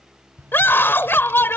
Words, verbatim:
Oh God!